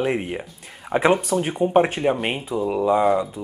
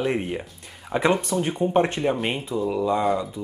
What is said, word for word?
galeria. Aquela opção de compartilhamento lá do